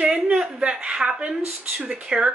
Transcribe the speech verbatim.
that happens to the character